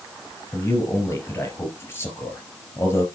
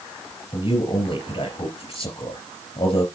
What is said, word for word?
From you only could I hope for succour, although